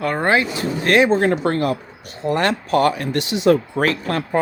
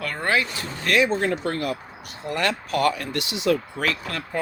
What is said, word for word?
Alright, today we're going to bring up plant pot, and this is a great plant pot